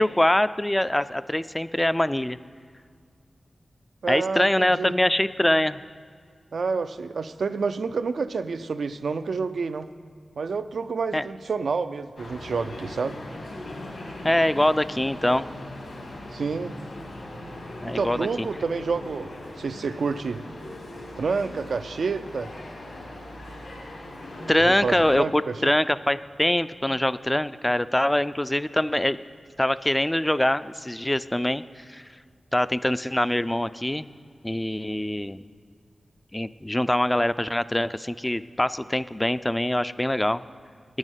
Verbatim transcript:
quatro e a, a três sempre é manilha. É ah, estranho, né? Eu também achei estranha. Ah, eu achei, achei estranho, mas nunca, nunca tinha visto sobre isso, não. Nunca joguei, não. Mas é o truco mais é. tradicional mesmo que a gente joga aqui, sabe? É, igual daqui, então. Sim. É então, igual truco, daqui. Também jogo, não sei se você curte tranca, cacheta. Tranca, eu, eu curto tranca, faz tempo que eu não jogo tranca, cara. Eu tava, inclusive, também, tava querendo jogar esses dias também. Tava tentando ensinar meu irmão aqui e, e juntar uma galera pra jogar tranca, assim, que passa o tempo bem também, eu acho bem legal.